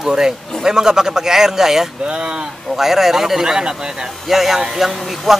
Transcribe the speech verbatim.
goreng. Oh, emang nggak pakai pakai air nggak ya? Enggak. Oh, air airnya dari mana? Ya yang yang mie kuah